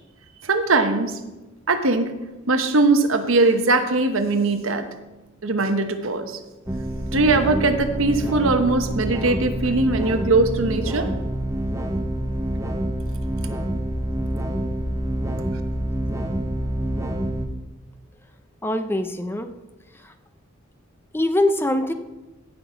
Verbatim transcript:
Sometimes I think mushrooms appear exactly when we need that reminder to pause. Do you ever get that peaceful, almost meditative feeling when you're close to nature? Always, you know. Even something